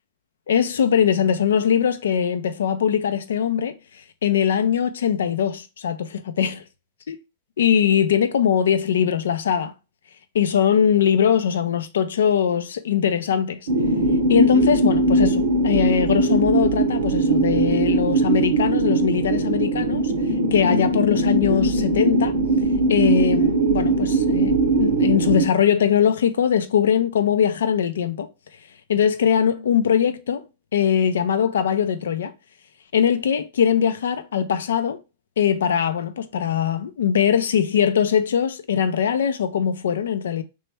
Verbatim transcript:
Es súper interesante. Son unos libros que empezó a publicar este hombre en el año ochenta y dos. O sea, tú fíjate. Y tiene como diez libros la saga. Y son libros, o sea, unos tochos interesantes. Y entonces, bueno, pues eso, eh, grosso modo trata, pues eso, de los americanos, de los militares americanos, que allá por los años setenta, eh, bueno, pues eh, en su desarrollo tecnológico descubren cómo viajar en el tiempo. Entonces crean un proyecto eh, llamado Caballo de Troya, en el que quieren viajar al pasado eh, para, bueno, pues para ver si ciertos hechos eran reales o cómo fueron en realidad.